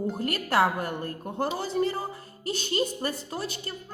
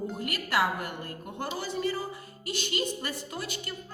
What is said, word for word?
круглі та великого розміру і шість листочків